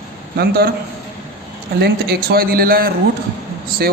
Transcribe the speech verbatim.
नंतर length x Y दिलेला आहे, रूट सेवन